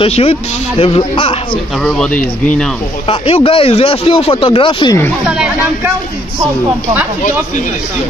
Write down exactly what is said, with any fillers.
To shoot? Every, ah. So everybody is going now. Ah, you guys, they are still photographing. So,